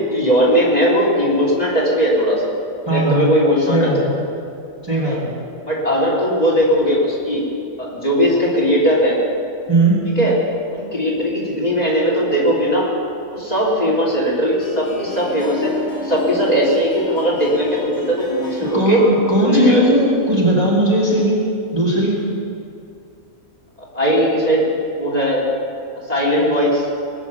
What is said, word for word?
Your में है वो इमोशनल टच पे है थोड़ा सा, हाँ लाइक तुम्हें भाई, वो इमोशनल सही टच बात है। है। सही बात है। बट अगर तुम वो देखोगे उसकी अ, जो भी इसका क्रिएटर है, हम्म। ठीक है, तो क्रिएटर की जितनी भी एनिमे तुम देखोगे ना, वो सब फेमस है, लिटरली सब की सब फेमस है। सबके सब ऐसे है कि तुम अगर देखोगे तो मतलब इमोशनल होके कौन कौन सी रोने है, लगोगे। कुछ बताओ मुझे ऐसी दूसरी। आई शायद वो है साइलेंट वॉइस।